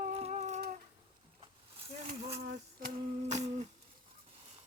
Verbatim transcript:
Hem varsın